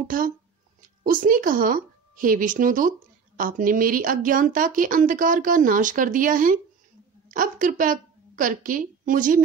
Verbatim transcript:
उठा। उसने कहा, हे विष्णुदूत, आपने मेरी अज्ञानता के अंधकार का नाश कर दिया है। अब कृपया करके मुझे